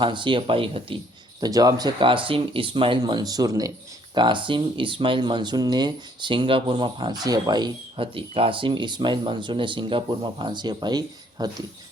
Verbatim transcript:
ફાંસી અપાઈ હતી? તો જવાબ છે કાસિમ ઇસ્માઇલ મંસૂરને. કાસિમ ઇસ્માઇલ મંસૂરને સિંગાપુરમાં ફાંસી અપાઈ હતી. કાસિમ ઇસ્માઇલ મંસૂરને સિંગાપુરમાં ફાંસી અપાઈ હતી.